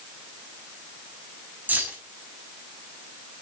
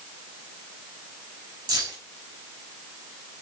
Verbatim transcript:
(no speech)